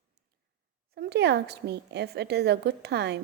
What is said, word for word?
Somebody asked me if it is a good time